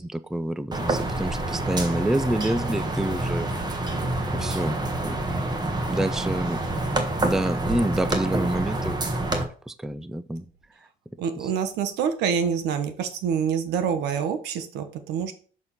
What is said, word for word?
такой выработался, потому что постоянно лезли, лезли, и ты уже все. Дальше, да, ну, до определенного момента пускаешь, да, там. У у нас настолько, я не знаю, мне кажется, нездоровое общество, потому что